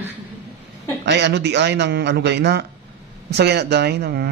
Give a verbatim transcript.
Ay ano di ay ng ano gay na sa gay na day ng